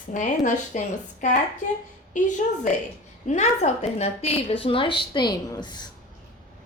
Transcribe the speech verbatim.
né? Nós temos Kátia e José. Nas alternativas, nós temos